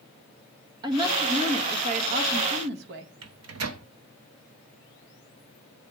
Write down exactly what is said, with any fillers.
I must have known it if I had often come this way.